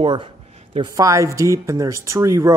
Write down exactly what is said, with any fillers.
Or they're five deep and there's three rows.